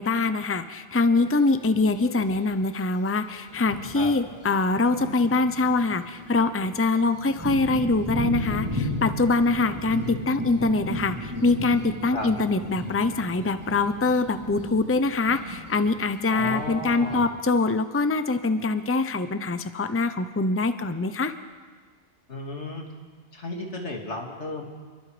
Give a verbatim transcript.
ต้านะคะทางนี้ก็มีไอเดียที่จะแนะนำนะคะว่าหากที่เราจะไปบ้านเช่าอะค่ะเราอาจจะลองค่อยๆไล่ดูก็ได้นะคะปัจจุบันนะคะการติดตั้งอินเทอร์เน็ตอะค่ะมีการติดตั้งอินเทอร์เน็ตแบบไร้สายแบบเราเตอร์แบบบลูทูธด้วยนะคะอันนี้อาจจะเป็นการตอบโจทย์แล้วก็น่าจะเป็นการแก้ไขปัญหาเฉพาะหน้าของคุณได้ก่อนไหมคะอืมใช้อินเทอร์เน็ตเราเตอร์